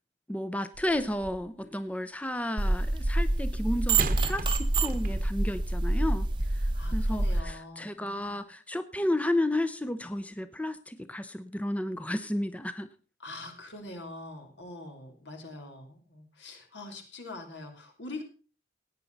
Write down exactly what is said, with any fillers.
뭐 마트에서 어떤 걸 사 살 때 기본적으로 플라스틱 통에 담겨 있잖아요. 아 그래서 그러네요. 제가 쇼핑을 하면 할수록 저희 집에 플라스틱이 갈수록 늘어나는 것 같습니다. 아 그러네요. 어 맞아요. 어 아 쉽지가 않아요. 우리